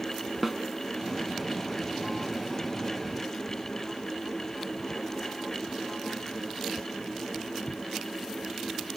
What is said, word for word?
(no speech)